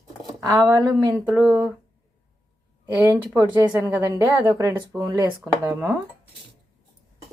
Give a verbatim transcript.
ఆవాలు మెంతులు వేయించి పొడి చేశాను కదండి, అది ఒక రెండు స్పూన్లు వేసుకుందాము.